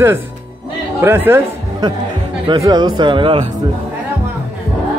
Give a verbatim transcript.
Princess? Princess harus jangan kalah sih.